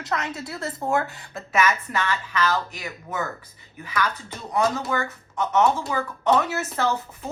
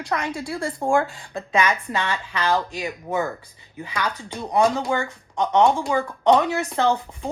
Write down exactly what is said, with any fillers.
trying to do this for, but that's not how it works. You have to do on the work, all the work on yourself for